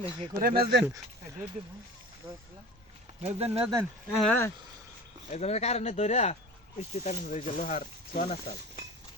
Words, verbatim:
করে ম্যাচ দেন ম্যাচ দেন ম্যাচ দেন হ্যাঁ এই ধরনের কারণে ধরে স্টেটার হয়ে গেল আর সোনা সাল